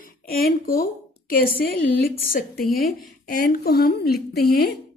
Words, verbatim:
N को कैसे लिख सकते हैं? एन को हम लिखते हैं